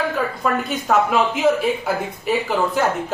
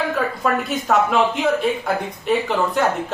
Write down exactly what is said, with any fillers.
fund की स्थापना होती है और एक अधिक एक करोड़ से अधिक